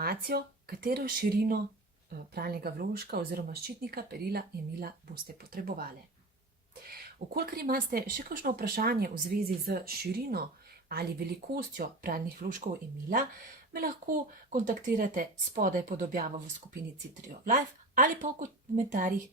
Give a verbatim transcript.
informacijo, katero širino pralnega vložka oziroma ščitnika, perila in mila boste potrebovali. Vkolikor imate še kakšno vprašanje v zvezi z širino ali velikostjo pralnih vložkov in mila, me lahko kontaktirate spodaj pod objavo v skupini Citriov Life ali pa v komentarjih